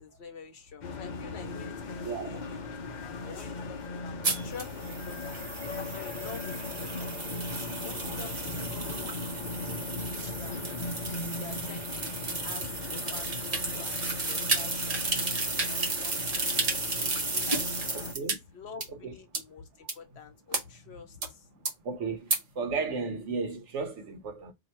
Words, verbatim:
It's very, very strong. So I feel like when it comes to like, or when it comes to um, trust is important. I'm sorry, love is important. What you love to do is that they are trying to ask the family to like is love really the most important or trust? Okay, for guidance, yes, trust is important.